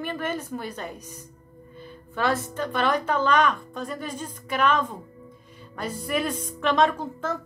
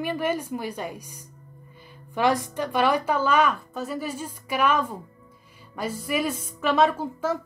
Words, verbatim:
Dormindo eles, Moisés. O faraó está lá, fazendo eles de escravo. Mas eles clamaram com tanta